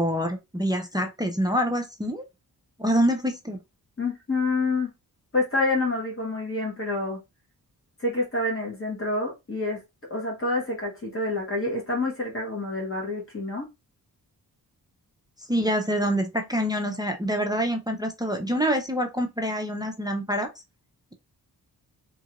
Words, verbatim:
por Bellas Artes, ¿no? ¿Algo así? ¿O a dónde fuiste? Ujú. Pues todavía no me ubico muy bien, pero sé que estaba en el centro y es, o sea, todo ese cachito de la calle está muy cerca como del barrio chino. Sí, ya sé dónde está cañón, o sea, de verdad ahí encuentras todo. Yo una vez igual compré ahí unas lámparas